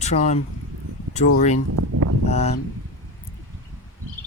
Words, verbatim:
try and draw in um,